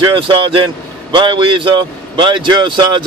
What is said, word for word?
Drill Sergeant, by Weasel, by Drill Sergeant.